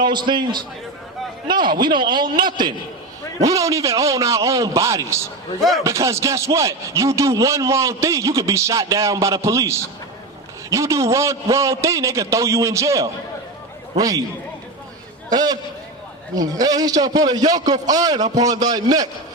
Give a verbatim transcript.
those things? No, we don't own nothing. We don't even own our own bodies. Because guess what? You do one wrong thing, you could be shot down by the police. You do wrong, wrong thing, they could throw you in jail. Read. And, and he shall put a yoke of iron upon thy neck,